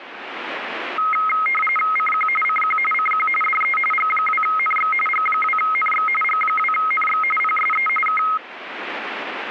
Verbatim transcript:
(no speech)